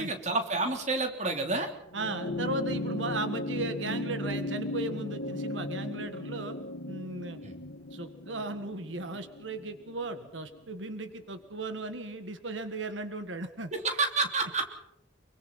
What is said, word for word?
చాలా famous dialogue కూడా గదా! ఆ! తర్వాత ఇప్పుడు బ ఆ మధ్య 'గ్యాంగ్ లీడర్' ఆయన చనిపోయే ముందు వచ్చిన సినిమా 'గ్యాంగ్ లీడర్‌లో' హ్మ్. హ్మ్. "చొక్కా నువ్వు యాస్ట్రేకి ఎక్కువ, డస్ట్ బిన్‌కి తక్కువను" అని డిస్కో శాంతి గారిని అంటూ ఉంటాడు.